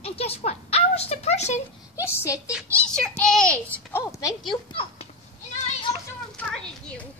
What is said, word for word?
And guess what? I was the person who set the Easter eggs. Oh, thank you. Oh, and I also invited you.